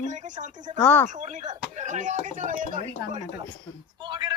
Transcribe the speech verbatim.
हाँ